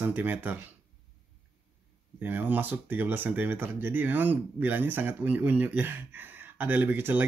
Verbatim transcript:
sentimeter. Jadi memang masuk tiga belas sentimeter. Jadi memang bilanya sangat unyu-unyu ya. Ada lebih kecil lagi.